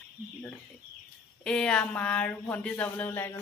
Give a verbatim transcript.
এই আমাৰ ভণ্টি যাবলৈ ওলাই গ'ল।